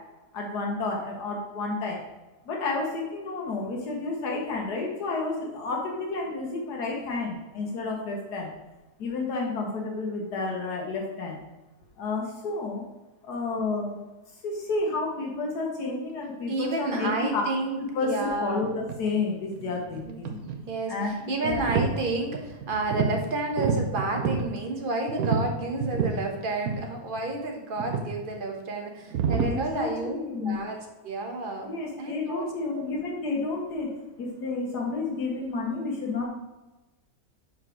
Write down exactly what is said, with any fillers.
at one time or one time. But I was thinking, no, no, we should use right hand, right? So I was automatically I'm using my right hand instead of left hand, even though I'm comfortable with the ri- left hand. Uh, so uh, see, see how people are changing and people Even are making I how think, people to yeah. follow the same which they are thinking. Yes, And even yeah, I think uh, the left hand is a bad thing means why the God gives us the left hand? Why the God give the left hand? That and all I use exactly. that. Yeah, Yes, and they don't also say, even they don't, they, if they, somebody is giving money, we should not